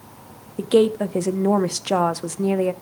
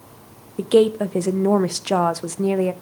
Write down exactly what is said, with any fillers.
The gape of his enormous jaws was nearly a